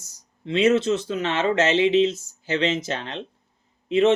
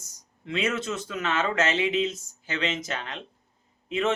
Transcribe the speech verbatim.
మీరు చూస్తున్నారు daily deals haven channel. ఈరోజు